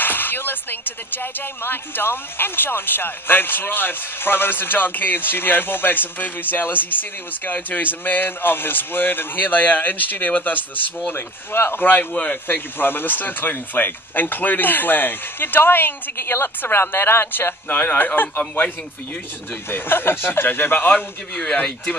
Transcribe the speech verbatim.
You're listening to the J J, Mike, Dom and John show. That's right. Prime Minister John Key in studio brought back some boo-boo salads. He said he was going to. He's a man of his word, and here they are in studio with us this morning. Well, great work. Thank you, Prime Minister. Including flag. Including flag. You're dying to get your lips around that, aren't you? No, no. I'm, I'm waiting for you to do that, actually, J J. But I will give you a demonstration.